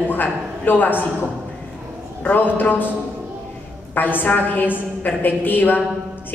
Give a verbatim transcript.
Dibujar lo básico: rostros, paisajes, perspectiva.